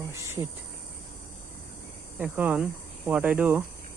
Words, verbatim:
Oh shit. এখন what I do,